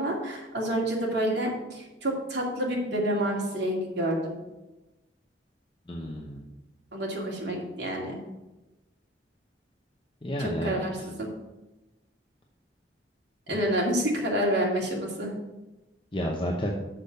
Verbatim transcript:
Az önce de böyle çok tatlı bir bebe mavisi rengi gördüm. Hmm. O da çok hoşuma gitti yani. Yani Çok evet. kararsızım. En önemlisi karar verme aşaması. Ya zaten